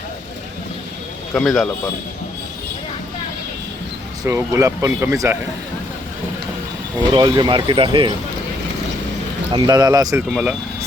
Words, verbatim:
कमी झालं पण. सो गुलाब पण कमीच आहे. ओव्हरऑल जे मार्केट आहे अंदाज आला असेल तुम्हाला